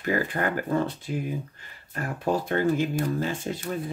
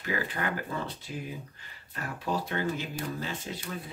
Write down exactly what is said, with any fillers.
Spirit tribe that wants to uh, pull through and give you a message with